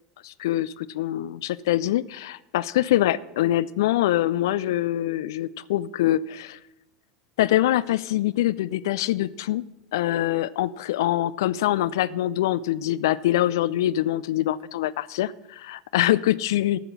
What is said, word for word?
ce que ce que ton chef t'a dit, parce que c'est vrai. Honnêtement, heu, moi je je trouve que tu as tellement la facilité de te détacher de tout, heu, en pré en comme ça, en un claquement de doigts, on te dit: «Bah, tu es là aujourd'hui» et demain on te dit: «Bah, en fait, on va partir», heu, que tu